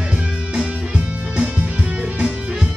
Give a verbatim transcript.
(no speech)